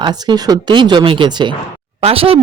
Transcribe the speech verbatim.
আজকে সত্যিই জমে গেছে। বাসায়